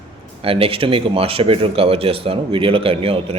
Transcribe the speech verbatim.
And next మీకు master bedroom cover చేస్తాను, వీడియోలో కంటిన్యూ అవుతున్నాయి.